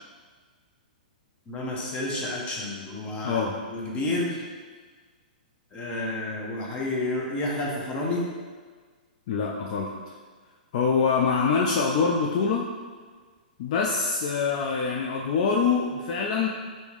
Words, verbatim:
ما مثلش اكشن و... اه. وكبير. آه وهي يحيى الفخراني. لا غلط. هو ما عملش ادوار بطولة، بس آه، يعني ادواره فعلا